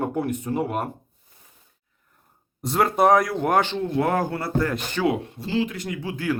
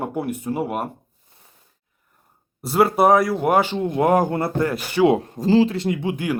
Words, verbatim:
повністю нова. Звертаю вашу увагу на те, що внутрішній будинок